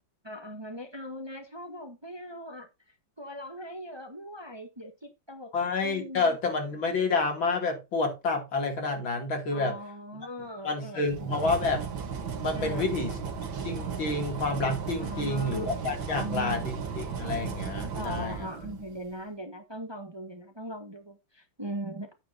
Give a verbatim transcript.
อ่าอ่างั้นไม่เอานะชอบบอกไม่เอาอ่ะกลัวร้องไห้เยอะไม่ไหวเดี๋ยวจิตตกไม่อืมแต่แต่มันไม่ได้ดราม่าแบบปวดตับอะไรขนาดนั้นแต่คืออ๋อแบบมันมันเอซึ้งเพราะว่าแบบมันเป็นวิถีจริงๆความรักจริงๆหรือว่าการจากลาจริงๆอะไรอย่างเงี้ยอ๋อใช่อ๋อเดี๋ยวนะเดี๋ยวนะต้องลองดูเดี๋ยวนะต้องลองดูอืม